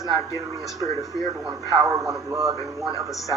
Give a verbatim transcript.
not given me a spirit of fear, but one of power, one of love, and one of a sound